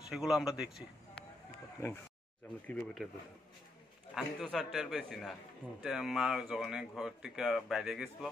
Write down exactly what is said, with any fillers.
সেগুলো আমরা দেখছি। আমি তো স্যার টের পেয়েছি না, মা যখন ঘর থেকে বাইরে গেছিল